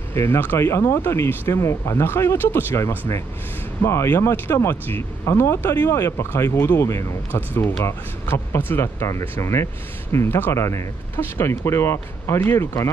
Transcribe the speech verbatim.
えー、中井、あの辺りにしても、あ、中井はちょっと違いますね。まあ、山北町、あの辺りはやっぱ解放同盟の活動が活発だったんですよね。うん、だからね、確かにこれはありえるかな。